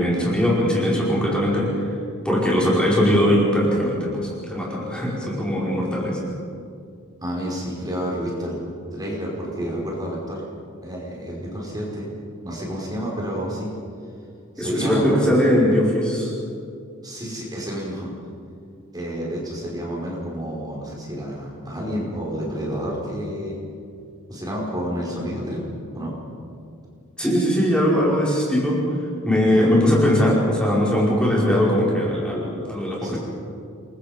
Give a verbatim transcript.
el sonido en silencio completamente, porque los atrae el sonido y prácticamente pues te matan, son como inmortales. A mí siempre haber visto el trailer porque recuerdo al actor, eh, el Nicolas Cage, no sé cómo se llama, pero sí. Eso es lo que sale en The Office. Sí, sí, ese mismo. Eh, de hecho, sería más o menos como, no sé si era Alien o Depredador que funcionaban con el sonido del, ¿o no? Sí, sí, sí, algo, algo de ese estilo. Me, me puse a pensar, o sea, no sé, un poco desviado como que al- al- a lo de la Sí.